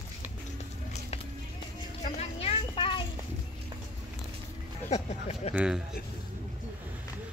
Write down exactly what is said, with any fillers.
กำลังย่างไป